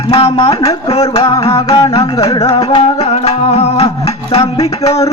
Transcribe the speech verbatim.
மாமானுக்கோர் வாகனம் கருட வாகனம் தம்பிக்கோர்